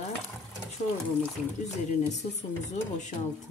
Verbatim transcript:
çorbamızın üzerine sosumuzu boşaltalım.